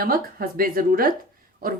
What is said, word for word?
नमक हस्बे ज़रूरत और